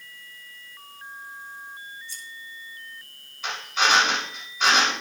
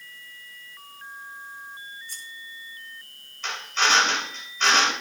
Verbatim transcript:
(no speech)